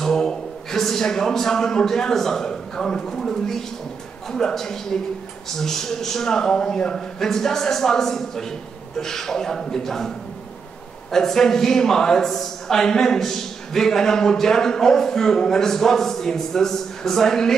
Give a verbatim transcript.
So, christlicher Glauben ist ja auch eine moderne Sache. Kann man mit coolem Licht und cooler Technik, das ist ein schön, schöner Raum hier. Wenn Sie das erstmal alles sehen, solche bescheuerten Gedanken, als wenn jemals ein Mensch wegen einer modernen Aufführung eines Gottesdienstes sein Leben